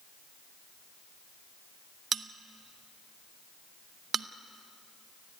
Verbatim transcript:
(no speech)